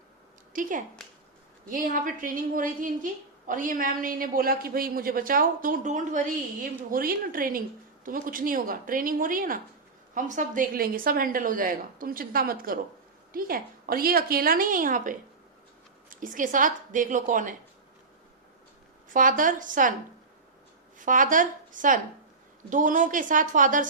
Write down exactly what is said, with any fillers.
ठीक है। ये यहाँ पे ट्रेनिंग हो रही थी इनकी, और ये मैम ने इन्हें बोला कि भाई मुझे बचाओ, तो डोंट वरी, ये हो रही है ना ट्रेनिंग, तुम्हें कुछ नहीं होगा, ट्रेनिंग हो रही है ना, हम सब देख लेंगे, सब हैंडल हो जाएगा, तुम चिंता मत करो, ठीक है। और ये अकेला नहीं है यहाँ पे, इसके साथ देख लो कौन है, फादर सन, फादर सन, दोनों के साथ फादर